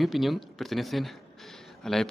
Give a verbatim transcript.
En mi opinión, pertenecen a la época